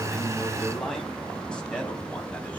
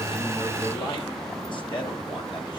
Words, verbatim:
The light on step one, that is